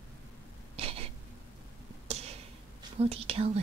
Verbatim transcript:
forty Kelvin.